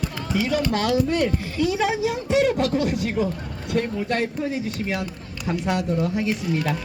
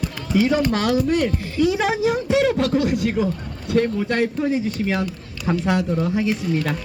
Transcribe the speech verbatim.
이런 마음을 이런 형태로 바꿔가지고 제 모자에 표현해 주시면 감사하도록 하겠습니다.